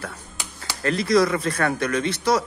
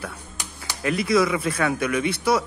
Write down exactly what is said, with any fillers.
El líquido refrigerante lo he visto